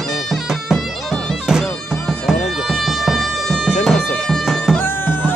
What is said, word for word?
Sağlamca. Sen nasılsın?